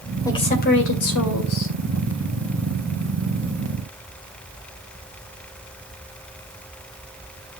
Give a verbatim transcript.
like separated souls.